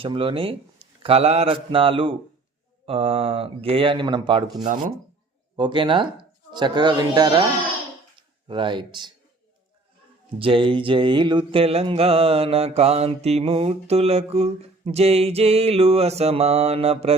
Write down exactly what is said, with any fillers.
లోని కళారత్నాలు గేయాన్ని మనం పాడుకుందాము. ఓకేనా? చక్కగా వింటారా? రైట్. జై జైలు తెలంగాణ కాంతిమూర్తులకు, జై జైలు అసమాన ప్ర